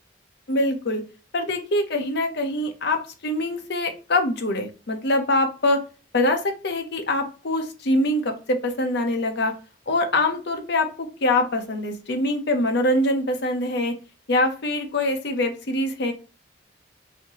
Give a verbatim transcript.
बिल्कुल। पर देखिए कहीं न कहीं आप स्ट्रीमिंग से कब जुड़े? मतलब आप बता सकते हैं कि आपको स्ट्रीमिंग कब से पसंद आने लगा? और आम तौर पे आपको क्या पसंद है? स्ट्रीमिंग पे मनोरंजन पसंद है या फिर कोई ऐसी वेब सीरीज़ है?